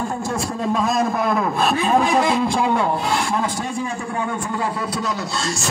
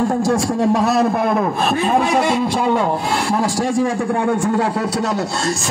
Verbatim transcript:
చేసుకునే మహానుభావుడు మరుసటి నిమిషాల్లో మన స్టేజ్ వద్దకు రావాల్సిందిగా కోరుతున్నాము.